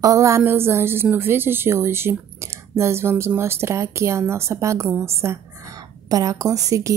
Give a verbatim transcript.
Olá, meus anjos, no vídeo de hoje nós vamos mostrar aqui a nossa bagunça para conseguir